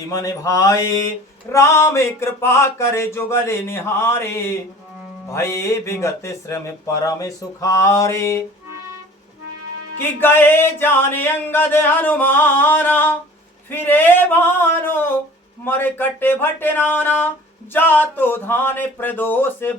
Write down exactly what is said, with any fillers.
मन भाए राम कृपा करे जुगल निहारे भये विगत श्रम परम सुखारे कि गए जाने अंगद हनुमाना फिरे भानो मर कट्टे भट्टे नाना जा तो धाने प्रदोष